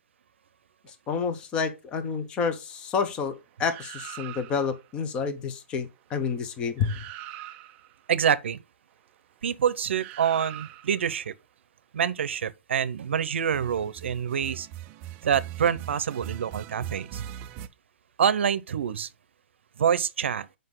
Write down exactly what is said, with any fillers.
It's almost like an entire social ecosystem developed inside this cha- I mean this game. Exactly. People took on leadership, mentorship, and managerial roles in ways that weren't possible in local cafes. Online tools, voice chat,